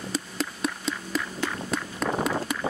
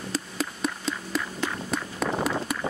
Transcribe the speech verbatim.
(no speech)